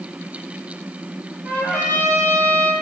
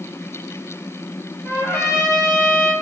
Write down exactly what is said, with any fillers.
(no speech)